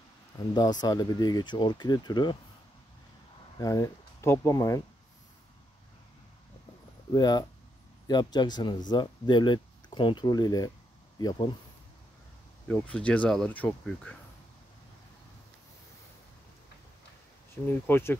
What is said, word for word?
Yani dağ salebi diye geçiyor. Orkide türü. Yani toplamayın. Veya yapacaksanız da devlet kontrolüyle yapın. Yoksa cezaları çok büyük. Şimdi hoşça kalın.